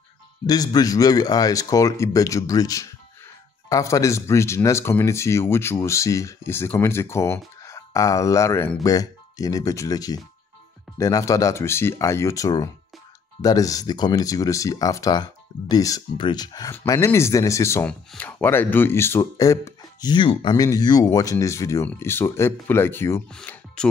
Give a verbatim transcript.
This bridge where we are is called Ibeju Bridge. After this bridge, the next community which you will see is a community called Alarengbe in Ibeju Lekki. Then after that, we see Ayotoro. That is the community you're going to see after this bridge. My name is Dennis Sison. What I do is to help you, I mean you watching this video, is to help people like you to